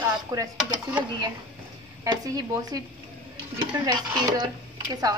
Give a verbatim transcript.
आपको रेसिपी कैसी लगी है। ऐसे ही बहुत सी डिफरेंट रेसिपीज़ और के साथ